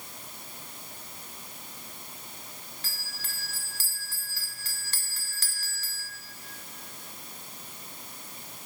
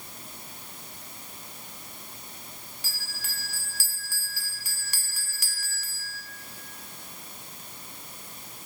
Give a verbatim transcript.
(no speech)